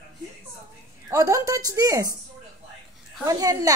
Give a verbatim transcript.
Oh, don't touch this. One hand lang.